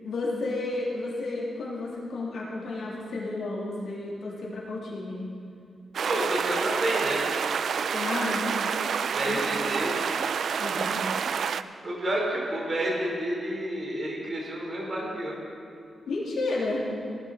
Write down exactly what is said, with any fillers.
Você, você, quando você com- acompanhava o C B L O, você torcia pra qual time? Pô, eu torcia pra P S G, né? Caramba. P S G. O pior é que tipo, o P S G ele, ele cresceu no mesmo bairro que eu. Mentira!